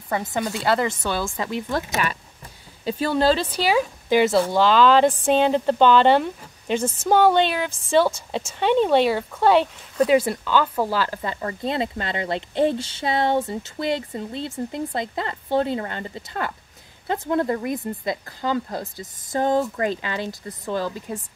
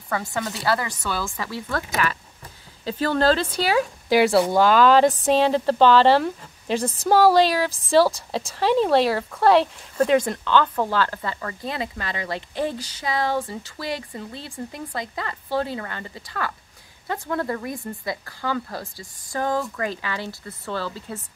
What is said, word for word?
from some of the other soils that we've looked at. If you'll notice here, there's a lot of sand at the bottom. There's a small layer of silt, a tiny layer of clay, but there's an awful lot of that organic matter like eggshells and twigs and leaves and things like that floating around at the top. That's one of the reasons that compost is so great adding to the soil, because